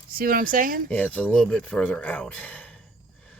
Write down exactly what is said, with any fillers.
See what I'm saying? Yeah, it's a little bit further out.